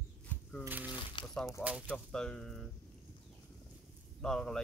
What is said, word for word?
cứ xong phong cho từ đó là